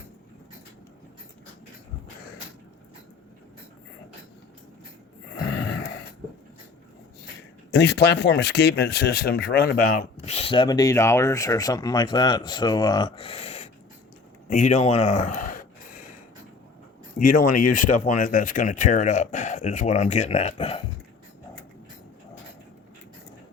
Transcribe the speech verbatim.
And these platform escapement systems run about seventy dollars or something like that. So uh, you don't want to you don't want to use stuff on it that's going to tear it up, is what I'm getting at.